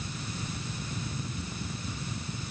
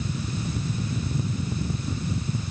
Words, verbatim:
(no speech)